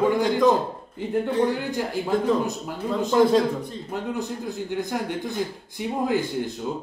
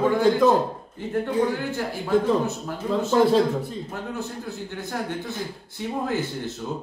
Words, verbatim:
Por la intentó. Derecha, intentó por la derecha y mandó unos, mandó unos, centros, sí. mandó unos centros interesantes. Entonces, si vos ves eso,